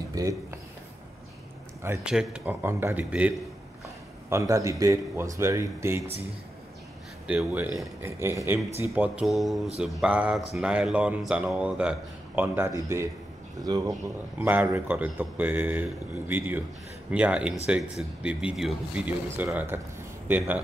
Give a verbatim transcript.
Bed. I checked under the bed. Under the bed was very dirty. There were empty bottles, bags, nylons, and all that under the bed. So my recorded the video. Yeah, insect the video, the video. Then.